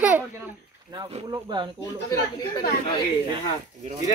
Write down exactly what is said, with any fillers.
Nah, kulok ba? Kulok.